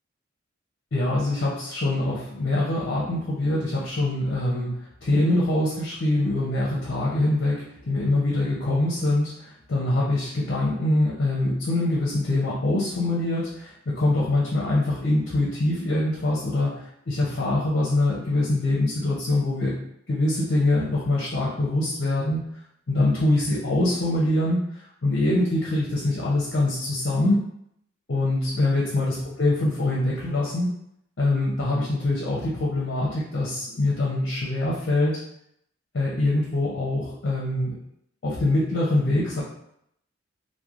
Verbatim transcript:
Ja, also ich habe es schon auf mehrere Arten probiert. Ich habe schon, ähm, Themen rausgeschrieben über mehrere Tage hinweg, die mir immer wieder gekommen sind. Dann habe ich Gedanken, ähm, zu 'nem gewissen Thema ausformuliert. Mir kommt auch manchmal einfach intuitiv irgendwas oder ich erfahre was in 'ner gewissen Lebenssituation, wo mir gewisse Dinge noch mal stark bewusst werden und dann tue ich sie ausformulieren und irgendwie kriege ich das nicht alles ganz zusammen. Und wenn wir jetzt mal das Problem von vorhin weglassen, ähm, da habe ich natürlich auch die Problematik, dass mir dann schwerfällt, äh, irgendwo auch, ähm, auf dem mittleren Weg, sa